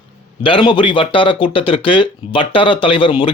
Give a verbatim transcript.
தருமபுரி வட்டார கூட்டத்திற்கு வட்டார தலைவர் முருகன்